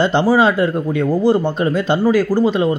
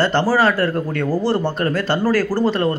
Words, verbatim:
தமிழ்நாட்டில் இருக்கக்கூடிய ஒவ்வொரு மக்களுமே தன்னுடைய குடும்பத்தில் ஒரு